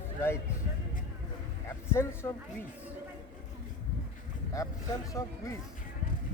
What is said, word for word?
writes, absence of which, absence of which